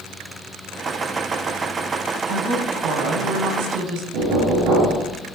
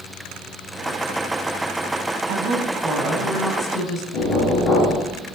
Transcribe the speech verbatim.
Public power belongs to this